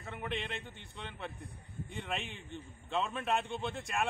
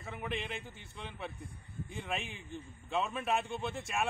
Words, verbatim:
ఎకరం కూడా ఏ రైతు తీసుకోలేని పరిస్థితి. ఇది రై గవర్నమెంట్ ఆదుకోకపోతే చాలా